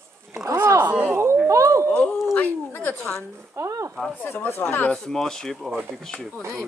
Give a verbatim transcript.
哦哦，哎，那个船哦，什么船？The small ship or big ship？